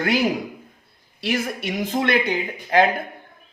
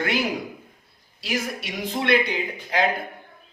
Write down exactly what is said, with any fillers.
ring is insulated and